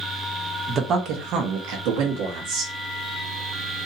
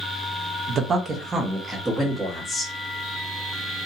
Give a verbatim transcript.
The bucket hung at the windlass.